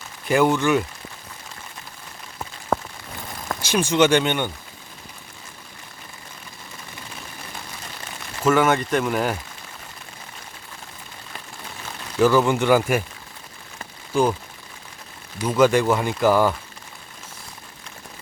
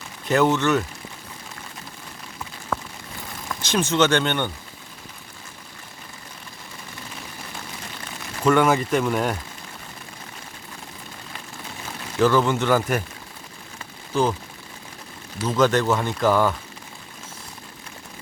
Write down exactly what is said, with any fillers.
개울을 침수가 되면은 곤란하기 때문에 여러분들한테 또 누가 되고 하니까